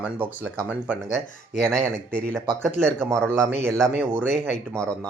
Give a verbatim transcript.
Comment பாக்ஸில் comment பண்ணுங்கள். ஏன்னா எனக்கு தெரியல, பக்கத்தில் இருக்க மரம் எல்லாமே எல்லாமே ஒரே ஹைட் மரம் தான்.